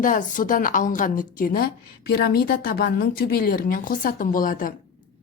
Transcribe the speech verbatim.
да содан алынған нүктені пирамида табанының төбелерімен қосатын болады.